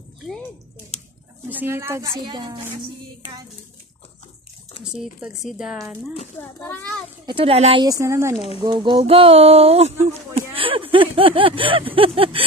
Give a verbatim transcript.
Masipag si Dana. Masipag si Dana. Ito lalayas na naman oh. Go, go, go!